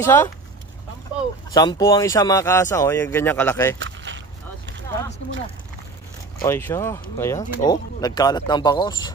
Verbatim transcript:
Isa? Sampo. Sampo ang isa mga kaasa. O, yung ganyan kalaki. Ay siya. Ayan. Oh, nagkalat ng bangos.